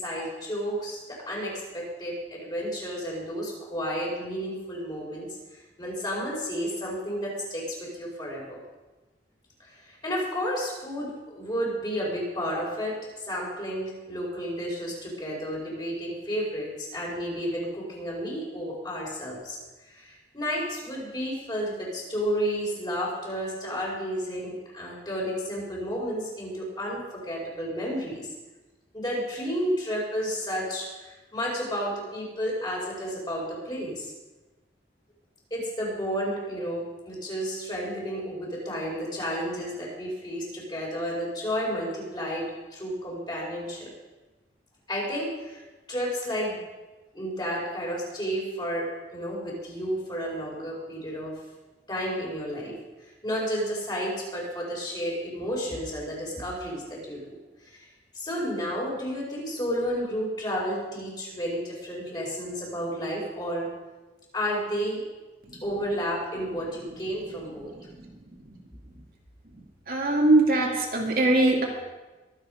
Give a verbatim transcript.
side jokes, the unexpected adventures, and those quiet, meaningful moments when someone says something that sticks with you forever. And of course, food would be a big part of it, sampling local dishes together, debating favorites, and maybe even cooking a meal for ourselves. Nights would be filled with stories, laughter, stargazing, and turning simple moments into unforgettable memories. The dream trip is such much about the people as it is about the place. It's the bond, you know, which is strengthening over the time, the challenges that we face together, and the joy multiplied through companionship. I think trips like that kind of stay for, you know, with you for a longer period of time in your life. Not just the sights, but for the shared emotions and the discoveries that you do. So now, do you think solo and group travel teach very different lessons about life, or are they overlap in what you gain from both? Um, that's a very